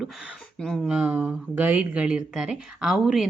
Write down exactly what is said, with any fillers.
ಗೈಡ್ಗಳಿರ್ತಾರೆ. ಅವರೇನು